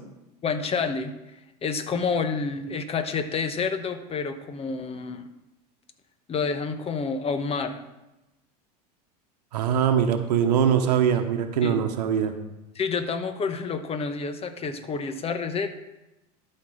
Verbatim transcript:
Guanciale. Es como el, el cachete de cerdo, pero como lo dejan como ahumar. Ah, mira, pues no, no sabía, mira que no, no Sí, sabía. sí, yo tampoco lo conocía hasta que descubrí esta receta.